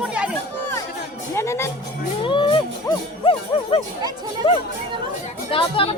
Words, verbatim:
দাও তো